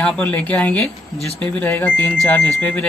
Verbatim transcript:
यहाँ पर लेके आएंगे, जिस पे भी रहेगा तीन चार, जिस पे भी